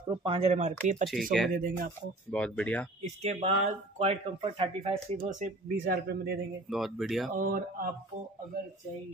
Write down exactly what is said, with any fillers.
Pro पाँच हजार M R P, पच्चीस सौ में दे देंगे आपको। बहुत बढ़िया। इसके बाद quite comfort thirty five C से बीस हजार रुपये में दे देंगे। बहुत बढ़िया। और आपको अगर चाहिए